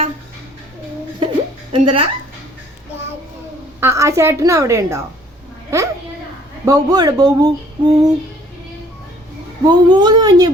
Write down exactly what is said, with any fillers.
എന്തരാ? ആ ചേട്ടനും അവിടെ ഉണ്ടോ? ഏ ബൗബു എവിടെ? ബൗബു ബൂബു ബൂബു എന്ന് പറഞ്ഞ